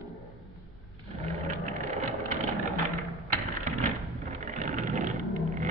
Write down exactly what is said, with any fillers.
(no speech)